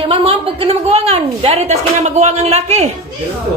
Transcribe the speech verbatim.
Mama, pag ka na magawangan, dari tas ka na magawangang laki.